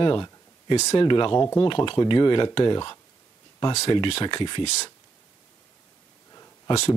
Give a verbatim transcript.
est celle de la rencontre entre Dieu et la terre, pas celle du sacrifice. À ce